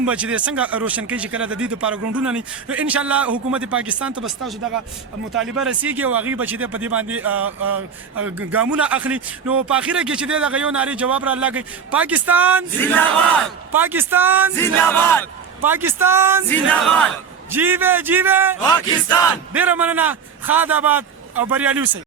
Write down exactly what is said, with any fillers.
چې د څنګه روشن کوي چې کله د دې لپاره ګروندونه نه نو ان شاء الله حکومت پاکستان ته بستاسو دغه مطالبه رسیږي او هغه بچي په دې باندې ګامونه اخلي نو په اخره کې چې دغه یو ناری جواب را لګي پاکستان زنده‌باد پاکستان زنده‌باد پاکستان زنده‌باد جیوه جیوه پاکستان ډیر مننه خاد آباد او بریالي اوسئ